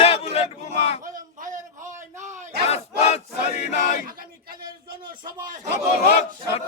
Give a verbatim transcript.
bullet বোমা ভাইয়ের ভয় নাই রাজপথ ছাড়ি নাই আগামী কালের জনসভায় সফল হোক